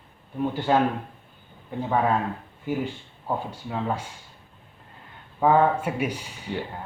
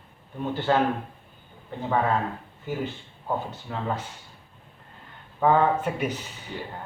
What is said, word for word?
pemutusan penyebaran virus covid sembilan belas. Pak Sekdes. Yeah.